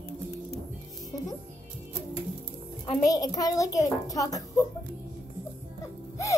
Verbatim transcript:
Mm-hmm. I made it kind of like a taco.